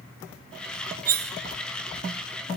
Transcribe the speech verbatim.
(no speech)